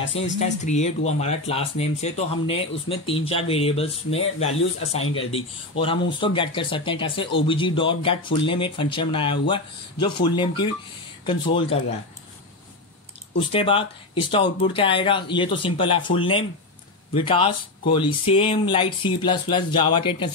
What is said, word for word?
ऐसे instance create हुआ हमारा क्लास नेम से, तो हमने उसमें तीन चार वेरिएबल्स में वैल्यूज असाइन कर दी और हम उसको गेट कर सकते हैं कैसे, ओबीजी डॉट गेट फुल नेम एक फंक्शन बनाया हुआ है जो फुल नेम की कंसोल कर रहा है। उसके बाद इसका आउटपुट क्या आएगा, ये तो सिंपल है, फुल नेम विकास Kohli, same like C plus plus Java के